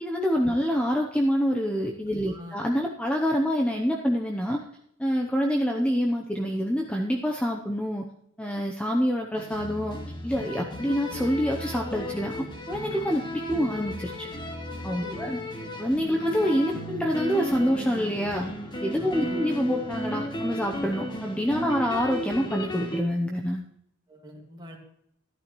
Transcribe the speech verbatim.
இது வந்து ஒரு நல்ல ஆரோக்கியமான ஒரு இது கண்டிப்பா. இல்லைங்களா? அதனால பலகாரமா நான் என்ன பண்ணுவேன்னா, அ குழந்தைகள வந்து ஏமாத்திருவேன். இது வந்து கண்டிப்பா சாப்பிடணும். அ சாமியோட பிரசாதம். இல்ல அப்படின்னா சொல்லியாச்சும் சாப்பிட வச்சுருவேன். அப்ப குழந்தைகளுக்கும் அது பிடிக்கவும் ஆரம்பிச்சுருச்சு. அவங்க குழந்தைங்களுக்கு வந்து ஒரு இனிப்புன்றது வந்து ஒரு சந்தோஷம் இல்லையா? ஏதோ ஒண்ணு இனிப்பு போட்டாங்கடா, நம்ம சாப்பிட்டுறணும். அப்படின்னு ஆனா ஆரோக்கியமா பண்ணி குடுத்துருவேங்க நான். ரொம்ப